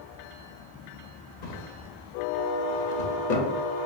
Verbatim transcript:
(no speech)